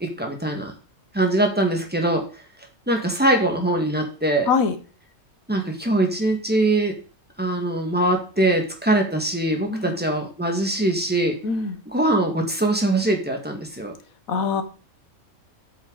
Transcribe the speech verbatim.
いっかみたいな感じだったんですけど、なんか最後の方になって、はい。なんか今日一日、あの、回って疲れたし、僕たちは貧しいし、うん。ご飯をご馳走して欲しいって言われたんですよ。ああ。